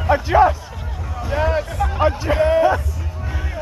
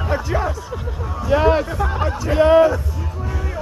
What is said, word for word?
Adjust! Yes! Adjust!